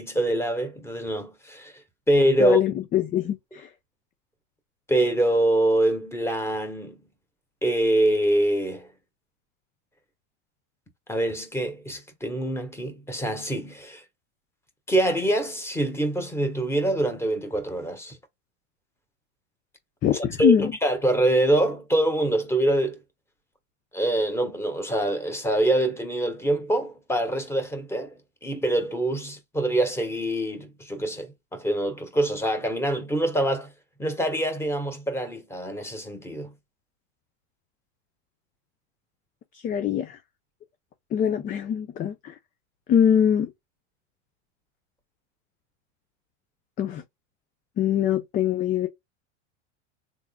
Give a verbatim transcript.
dicho del ave, entonces no. Pero, Probablemente sí. pero en plan, eh, a ver, es que, es que tengo una aquí, o sea, sí. ¿Qué harías si el tiempo se detuviera durante veinticuatro horas? O sea, se detuviera a tu alrededor, todo el mundo estuviera, de- eh, no, no, o sea, se había detenido el tiempo para el resto de gente, y pero tú s- podrías seguir, pues yo qué sé, haciendo tus cosas, o sea, caminando. Tú no estabas, no estarías, digamos, paralizada en ese sentido. ¿Qué haría? Buena pregunta. Mm, uf, no tengo idea.